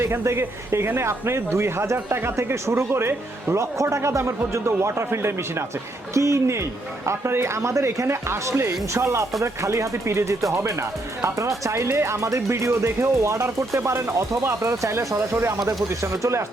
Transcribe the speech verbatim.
এখান থেকে এখানে আপনি দুই হাজার টাকা থেকে শুরু করে লক্ষ টাকা দামের পর্যন্ত ওয়াটার ফিল্টার মেশিন আছে। কি নেই আপনার এই আমাদের এখানে আসলে ইনশাল্লাহ আপনাদের খালি হাতে ফিরে যেতে হবে না। আপনারা চাইলে আমাদের ভিডিও দেখেও অর্ডার করতে পারেন, অথবা আপনারা চাইলে সরাসরি আমাদের প্রতিষ্ঠানে চলে আসতে